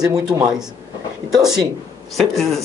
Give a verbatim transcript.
muito mais. Então, assim... Sempre,